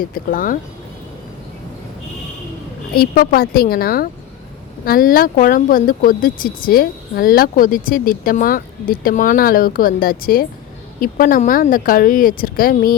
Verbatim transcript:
சேர்த்துக்கலாம். இப்போ பார்த்திங்கன்னா நல்லா குழம்பு வந்து கொதிச்சிச்சு, நல்லா கொதித்து திட்டமாக திட்டமான அளவுக்கு வந்தாச்சு. இப்போ நம்ம அந்த கழுவி வச்சுருக்க மீன்